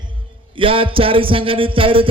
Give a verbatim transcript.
या चारही संघांनी तयारी